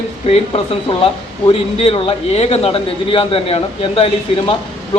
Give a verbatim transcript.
Screen presence ഉള്ള ഒരു ഇന്ത്യയിലുള്ള ഏക നടൻ രജനീകാന്ത് തന്നെയാണ്. എന്തായാലും ഈ സിനിമ